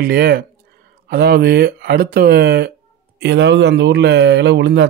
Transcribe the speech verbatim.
இல்லையே, அதாவது அடுத்த ஏதாவது அந்த ஊரில் இலை விழுந்தா